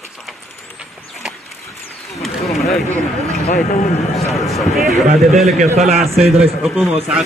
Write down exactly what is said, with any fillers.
بعد ذلك يطلع السيد رئيس الحكومة وسعادة